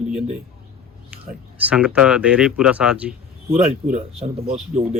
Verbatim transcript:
ਜਾਂਦੇ। ਸੰਗਤ ਦੇ ਰਹੀ ਪੂਰਾ ਸਾਥ ਜੀ? ਪੂਰਾ ਜੀ ਪੂਰਾ, ਸੰਗਤ ਬਹੁਤ ਸਹਿਯੋਗ ਦੇ